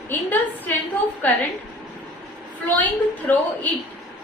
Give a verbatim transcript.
in the strength of current flowing through it